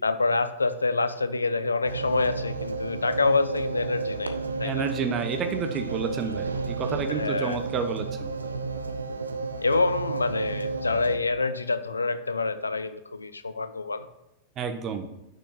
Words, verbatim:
তারপরে আস্তে, আস্তে লাস্টের দিকে দেখে অনেক সময় আছে কিন্তু টাকাও আছে কিন্তু এনার্জি নাই। এনার্জি নাই, এটা কিন্তু ঠিক বলেছেন ভাই। এই কথাটা কিন্তু চমৎকার বলেছেন। এবং মানে যারা এই এনার্জিটা ধরে রাখতে পারে তারা কিন্তু খুবই সৌভাগ্যবান। একদম।